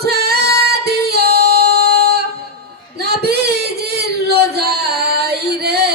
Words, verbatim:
উঠে দিও নবীজির রোজায় রে